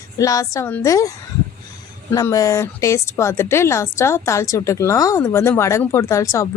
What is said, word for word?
லாஸ்ட்டாக வந்து நம்ம டேஸ்ட் பார்த்துட்டு லாஸ்ட்டாக தாளித்து விட்டுக்கலாம். அது வந்து வடகம் போட்டு தாளித்தா